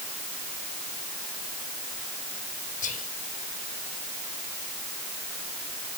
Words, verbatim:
T